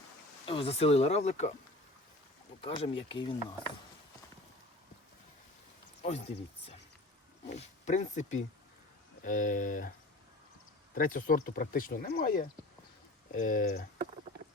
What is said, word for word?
Заселили равлика, покажемо, який він у нас. Ось дивіться. Ну, в принципі, е третього сорту практично немає. Е